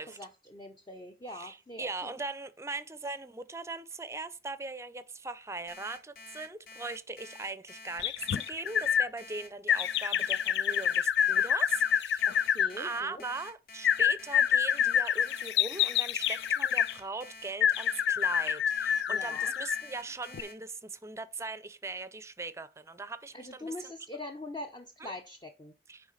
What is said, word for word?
gesagt in dem Dreh. Ja, nee, Ja, okay. und dann meinte seine Mutter dann zuerst, da wir ja jetzt verheiratet sind, bräuchte ich eigentlich gar nichts zu geben. Das wäre bei denen dann die Aufgabe der Familie und des Bruders. Okay, gut. Aber später gehen die ja irgendwie rum und dann steckt man der Braut Geld ans Kleid. Und dann, das Ja. müssten ja schon mindestens hundert sein. Ich wäre ja die Schwägerin. Und da habe ich mich Also dann ein du bisschen müsstest ihr drü- dann hundert ans Kleid stecken.